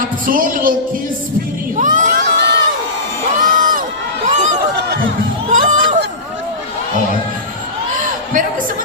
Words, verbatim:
Soul o que espírito? Wow! Wow! Wow! Oh. Pero gusto mo